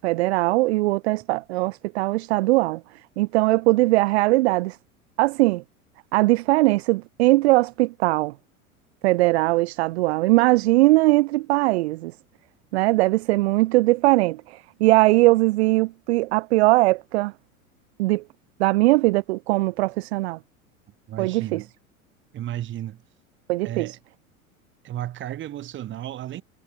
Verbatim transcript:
federal e o outro é hospital estadual. Então, eu pude ver a realidade, assim, a diferença entre hospital federal e estadual. Imagina entre países, né? Deve ser muito diferente. E aí eu vivi a pior época de, da minha vida como profissional. Foi Imagina, difícil. imagina. Foi difícil. É uma carga emocional, além